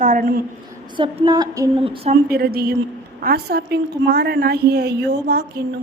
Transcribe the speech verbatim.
காரனும் செப்னா என்னும் சம்பிரதியும் ஆசாப்பின் குமாரனாகிய யோவாக் என்னும்